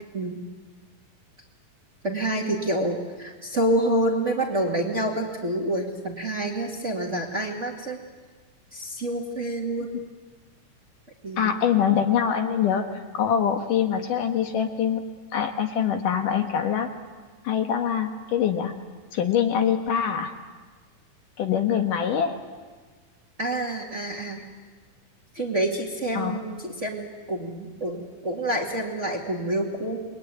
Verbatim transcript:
Phần hai thì kiểu sâu hơn, mới bắt đầu đánh nhau các thứ. Ui, phần hai nhá, xem mà dạng IMAX ấy, siêu phê luôn. Vậy thì À em nói đánh nhau em mới nhớ có một bộ phim mà trước em đi xem phim, à, em xem ở rạp và em cảm giác hay lắm, mà cái gì nhỉ, Chiến binh Alita à, cái đứa người máy ấy. à à à phim đấy chị xem, Ờ, chị xem cùng, ừ, cũng lại xem lại cùng người yêu cũ.